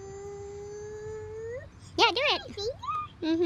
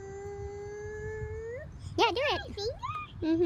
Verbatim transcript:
Yeah, do it. Mm-hmm.